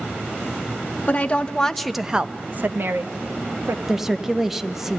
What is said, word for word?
But I don't want you to help, said Mary. For their circulation, see?